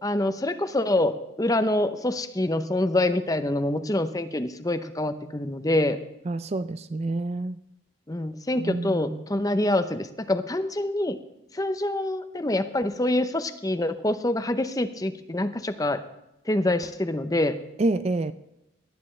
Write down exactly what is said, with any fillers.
あの、それこそ裏の組織の存在みたいなのももちろん選挙にすごい関わってくるので、あ、そうですね。うん、選挙うん。と隣り合わせです。だからもう単純に通常でもやっぱりそういう組織の構想が激しい地域って何か所か点在してるので、ええ、ええ。